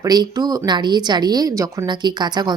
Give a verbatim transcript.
পরে একটু নাড়িয়ে চাড়িয়ে যখন নাকি কাঁচা